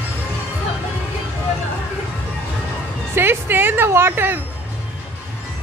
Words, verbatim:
Say stay in the water.